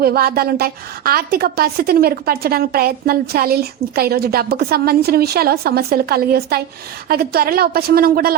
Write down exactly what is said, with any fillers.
వివాదాలు ఉంటాయి. ఆర్థిక పరిస్థితిని మెరుగుపరచడానికి ప్రయత్నాలు చేయాలి. ఇంకా ఈరోజు డబ్బుకు సంబంధించిన విషయాల్లో సమస్యలు కలిగి వస్తాయి. అది త్వరలో ఉపశమనం కూడా